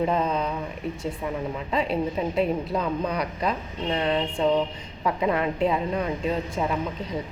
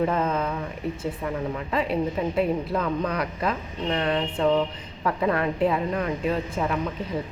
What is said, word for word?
కూడా ఇచ్చేస్తాను అనమాట. ఎందుకంటే ఇంట్లో అమ్మ అక్క, సో పక్కన ఆంటీ అరుణ ఆంటీ వచ్చారు అమ్మకి హెల్ప్